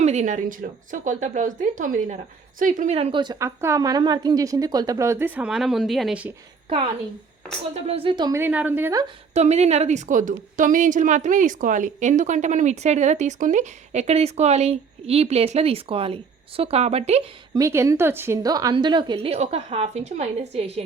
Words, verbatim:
తొమ్మిదిన్నర ఇంచులు. సో కొలత బ్లౌజ్ది తొమ్మిదిన్నర. సో ఇప్పుడు మీరు అనుకోవచ్చు అక్క మనం మార్కింగ్ చేసింది కొలత బ్లౌజ్ది సమానం ఉంది అనేసి, కానీ కొలత బ్లౌజ్ది తొమ్మిదిన్నర ఉంది కదా, తొమ్మిదిన్నర తీసుకోవద్దు, తొమ్మిది ఇంచులు మాత్రమే తీసుకోవాలి. ఎందుకంటే మనం ఇటు సైడ్ కదా తీసుకుంది, ఎక్కడ తీసుకోవాలి, ఈ ప్లేస్లో తీసుకోవాలి. సో కాబట్టి మీకు ఎంత వచ్చిందో అందులోకి వెళ్ళి ఒక హాఫ్ ఇంచు మైనస్ చేసేయండి.